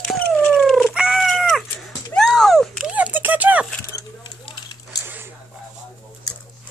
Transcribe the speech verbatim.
Ah! No! We have to catch up!